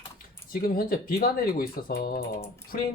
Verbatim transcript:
지금 현재 비가 내리고 있어서 프레임